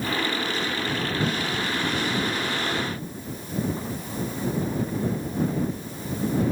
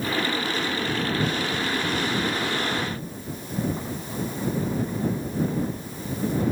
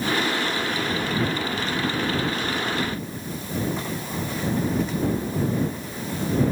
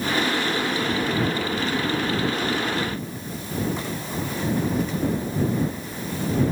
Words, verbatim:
(no speech)